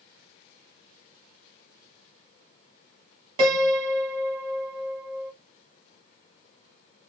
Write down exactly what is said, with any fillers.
(no speech)